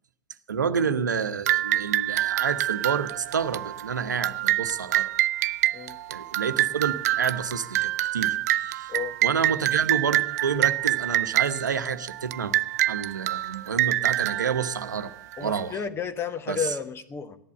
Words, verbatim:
الراجل ال اللي قاعد في البار استغرب إن أنا قاعد بابُص على الأرض. إمم. يعني لقيته فضل قاعد باصص لي كده كتير، آه. وأنا متجاهله برضه إيه مركّز، أنا مش عايز أي حاجة تشتتني عن عن المهمة بتاعتي، أنا جاي أبُص على الهرم واروّح. جاي جاي تعمل بس. حاجة مشبوهة.